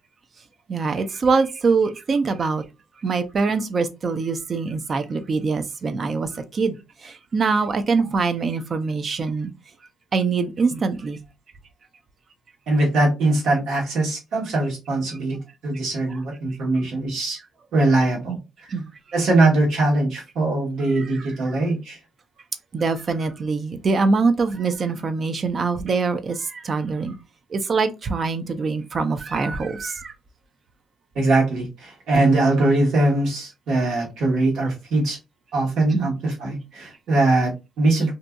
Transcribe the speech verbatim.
Yeah, it's wild to think about. My parents were still using encyclopedias when I was a kid. Now I can find my information I need instantly. And with that instant access comes a responsibility to discern what information is reliable. That's another challenge for the digital age. Definitely. The amount of misinformation out there is staggering. It's like trying to drink from a fire hose. Exactly. And the algorithms that curate our feeds often amplify that misinformation